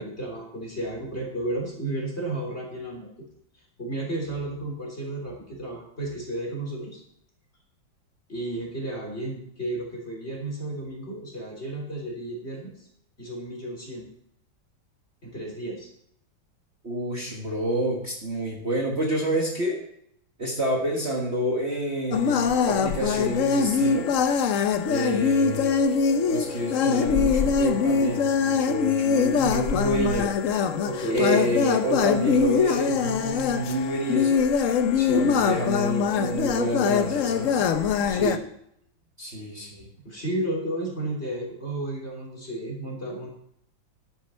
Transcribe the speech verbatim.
el trabajo con ese algo. Por ejemplo, hubieras, hubieras trabajado Rappi en la moto. O mira que yo estaba hablando con un parcero de Rappi que trabaja, pues que estudia ahí con nosotros. Y dije que le va bien, que lo que fue viernes, sábado y domingo, o sea, ayer, anteayer y el viernes, hizo un millón cien en tres días. Ush, bro, muy bueno. Pues yo, ¿sabes qué? Estaba pensando en aplicaciones de este de pues que sí, sí. Sí, lo que es ponerte, o digamos, no sé, montar,